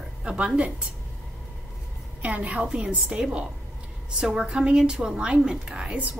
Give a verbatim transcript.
abundant and healthy and stable. So we're coming into alignment, guys.